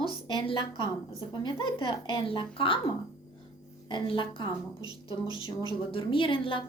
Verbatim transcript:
en la cama. Запам'ятайте en la cama, en la cama, тому що, можливо, dormir en la